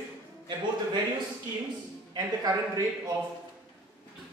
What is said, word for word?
about the various schemes and the current rate of